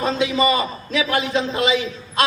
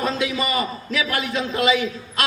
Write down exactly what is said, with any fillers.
भन्दैमा नेपाली जनतालाई